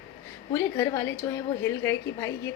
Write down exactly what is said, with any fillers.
पूरे घर वाले जो हैं वो हिल गए कि भाई ये